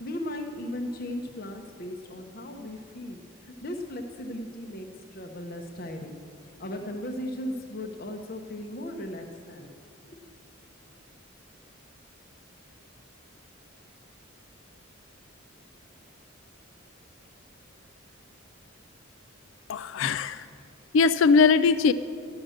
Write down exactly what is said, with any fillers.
We might even change plans based on how we feel. This flexibility makes travel less tiring. Our conversations would also feel more relaxed then. Yes, familiarity change.